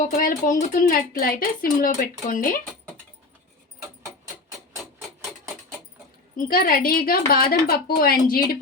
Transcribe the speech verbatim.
ఒకవేళ పొంగుతున్నట్లయితే సిమ్లో పెట్టుకోండి. ఇంకా రెడీగా బాదం పప్పు అండ్ జీడిపప్పు